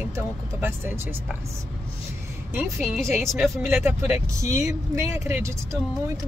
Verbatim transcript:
então ocupa bastante espaço. Enfim, gente, minha família tá por aqui, nem acredito, tô muito